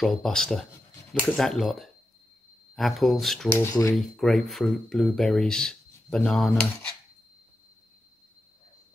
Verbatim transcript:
Rollbuster. Look at that lot. Apple, strawberry, grapefruit, blueberries, banana.